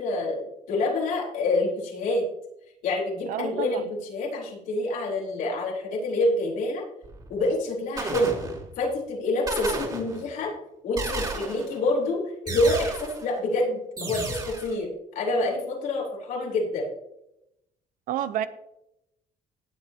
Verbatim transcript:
دولابها آآ الكوتشيهات، يعني بتجيب آه ألوان طبعًا. الكوتشيهات عشان تليق على ال على الحاجات اللي هي جايباها، وبقت شكلها حلو، فأنتِ بتبقي لابسة وشِيك ومريحة وأنتِ رجليكِ برضه اللي هو إحساس لأ بجد هو إحساس خطير، أنا بقى لي فترة فرحانة جدًا. آه ب